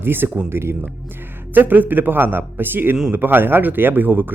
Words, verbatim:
дві секунди рівно. Це, в принципі, непогана, ну, непоганий гаджет, я би його використовував.